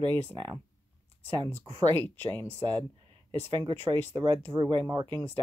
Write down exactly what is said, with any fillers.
days now. Sounds great, James said. His finger traced the red throughway markings down